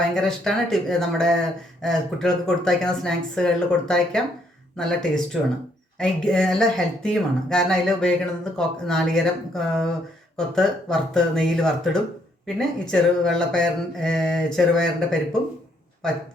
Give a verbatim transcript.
ഭയങ്കര ഇഷ്ടമാണ്. ടി നമ്മുടെ കുട്ടികൾക്ക് കൊടുത്തയക്കുന്ന സ്നാക്സുകളിൽ കൊടുത്തയക്കാം. നല്ല ടേസ്റ്റുമാണ്, നല്ല ഹെൽത്തിയുമാണ്. കാരണം അതിൽ ഉപയോഗിക്കുന്നത് കൊ നാളികേരം കൊത്ത് വറുത്ത് നെയ്യിൽ വറുത്തിടും. പിന്നെ ഈ ചെറു വെള്ളപ്പയർ ചെറുപയറിൻ്റെ പരിപ്പും